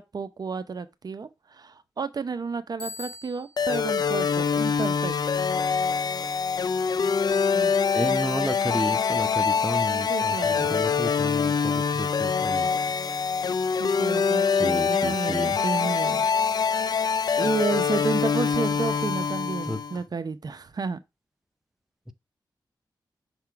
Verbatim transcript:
poco atractiva o tener una cara atractiva, pero un cuerpo imperfecto. Eh, no, la carita, la carita Sí, bonita, tener la claro. carita bonita, yo creo que está bien. Yo creo Sí, que sí, también sí. estoy igual. Y el setenta por ciento opina también, Tot- la carita.